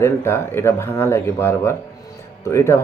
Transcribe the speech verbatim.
রেলটা এটা ভাঙা লাগে বারবার, তো এটা